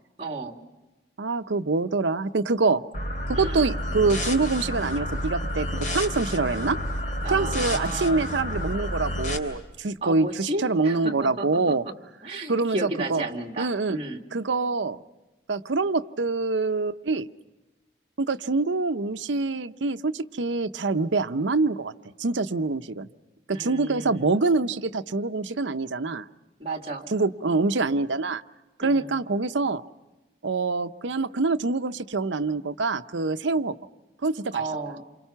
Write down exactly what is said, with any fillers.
어. 아, 그거 뭐더라? 하여튼 그거. 그것도 그 중국 음식은 아니었어. 네가 그때 그거 프랑스 음식이라고 했나? 프랑스 아침에 사람들이 먹는 거라고. 주, 아, 거의 뭐지? 주식처럼 먹는 거라고. 그러면서 기억이 그거. 나지 않는다. 응, 응. 음. 그거, 그러니까 그런 것들이, 그러니까 중국 음식이 솔직히 잘 입에 안 맞는 것 같아. 진짜 중국 음식은. 그러니까 중국에서 음. 먹은 음식이 다 중국 음식은 아니잖아. 맞아. 중국 어, 음식 아니잖아. 그러니까 음. 거기서 어 그냥 막 그나마 중국 음식 기억나는 거가 그 새우허거. 그건 진짜 맛있었다. 어.